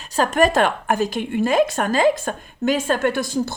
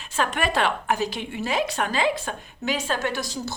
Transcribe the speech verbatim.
Ça peut être alors avec une ex, un ex, mais ça peut être aussi une